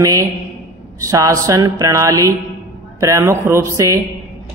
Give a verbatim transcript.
में शासन प्रणाली प्रमुख रूप से